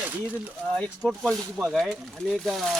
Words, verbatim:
ही export क्वालिटीची बाग आहे आणि